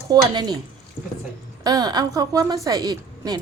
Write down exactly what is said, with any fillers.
คั่วนั่นนี่เออเอาข้าวคั่วมาใส่อีกเนี่ย